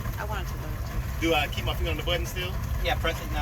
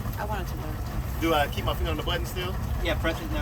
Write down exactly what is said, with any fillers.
I wanted to learn. Do I keep my finger on the button still? Yeah, press it now.